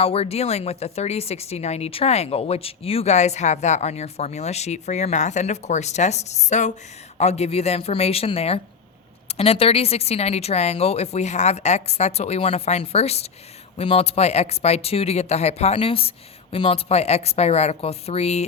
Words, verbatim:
Now we're dealing with the thirty, sixty, ninety triangle, which you guys have that on your formula sheet for your math end of course test. So I'll give you the information there. In a thirty, sixty, ninety triangle, if we have x, that's what we want to find first. We multiply x by two to get the hypotenuse. We multiply x by radical three